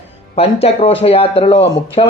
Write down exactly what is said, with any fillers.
పంచక్రోశ యాత్రలో ముఖ్యమైన